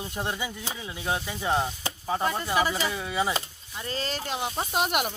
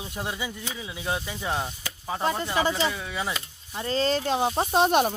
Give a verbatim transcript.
शेजारच्यांची जिरीला निघाल त्यांच्या पाठा येणार. अरे देवा, पस्तावा झाला.